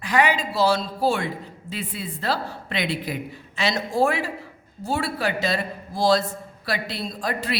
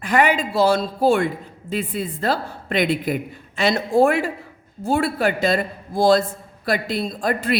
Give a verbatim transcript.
had gone cold. This is the predicate. An old woodcutter was cutting a tree.